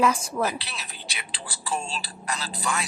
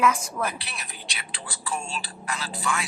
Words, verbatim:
Last one. The king of Egypt was called an advisor.